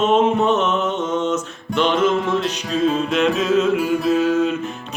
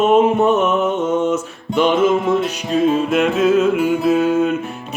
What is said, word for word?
olmaz, darılmış güle bülbül.